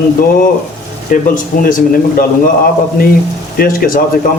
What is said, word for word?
दो table spoon इसमें नमक डालूंगा। आप अपनी टेस्ट के हिसाब से कम